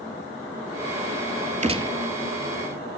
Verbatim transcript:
(no speech)